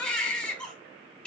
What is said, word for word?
(no speech)